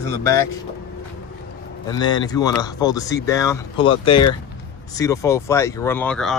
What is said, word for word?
in the back. And then if you want to fold the seat down, pull up there, seat will fold flat, you can run longer